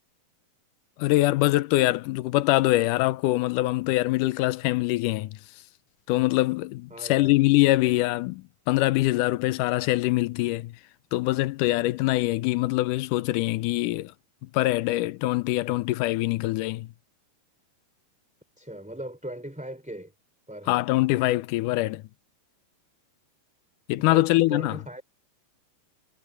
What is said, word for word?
अरे यार बजट तो यार तुमको बता दो है यार आपको, मतलब हम तो यार मिडिल क्लास फैमिली के हैं। तो मतलब हम्म। सैलरी मिली है अभी यार, पंद्रह बीस हजार रुपये सारा सैलरी मिलती है। तो बजट तो यार इतना ही है कि मतलब ये सोच रही हैं कि पर हेड ट्वेंटी या ट्वेंटी फाइव ही निकल जाए। अच्छा, मतलब ट्वेंटी फाइव के पर हाँ, हेड। ट्वेंटी फाइव की पर हेड, इतना तो चलेगा ना। Twenty five.